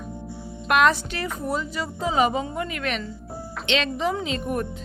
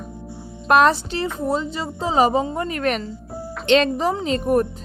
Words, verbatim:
পাঁচটি ফুলযুক্ত লবঙ্গ নেবেন, একদম নিখুঁত।